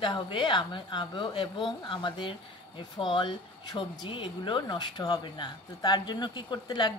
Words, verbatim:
হবে এবং আমাদের ফল সবজি এগুলো নষ্ট হবে না। তো তার জন্য কি করতে লাগবে,